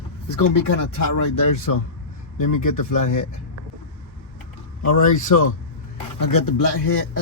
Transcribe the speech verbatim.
It's gonna be kind of tight right there, so let me get the flat head. All right, so I got the black head